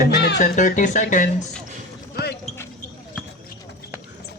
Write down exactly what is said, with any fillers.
ten minutes and thirty seconds.